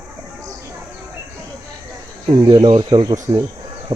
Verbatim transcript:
Indian আবার খেয়াল করছি